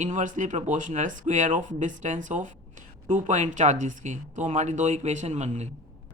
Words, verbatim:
Inversely proportional square of distance of two point charges की। तो हमारी दो इक्वेशन बन गई।